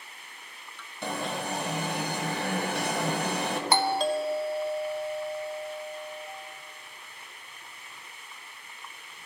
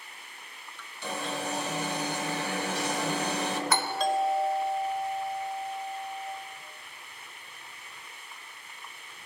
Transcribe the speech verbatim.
(no speech)